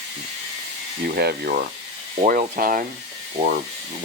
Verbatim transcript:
You have your oil time, or